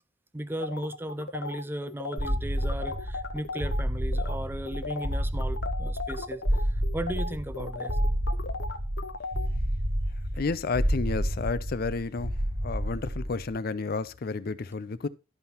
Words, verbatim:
because most of the families uh, now these days are nuclear families or uh, living in a small uh, spaces. What do you think about this? Yes, I think yes. Uh, it's a very you know uh, wonderful question again. You ask very beautiful because